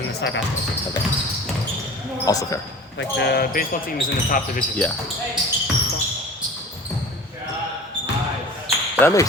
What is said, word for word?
in the side basketball. Okay. Also fair. Like the baseball team is in the top division. Yeah. That makes